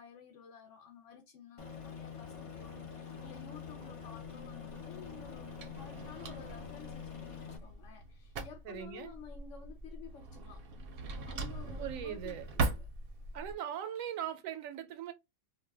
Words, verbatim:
ஆயிரம் இருபதாயிரம் அந்த மாதிரி சின்ன காசு இல்லை யூடியூப்ல பார்த்து கரெக்டான ஒரு ரெஃபரன்ஸ் வச்சுக்கணும்னு வச்சுக்கோங்களேன். எப்போ நம்ம இங்க வந்து திருப்பி படிச்சுக்கலாம். புரியுது. ஆனா இந்த ஆன்லைன் ஆஃப்லைன் ரெண்டுத்துக்குமே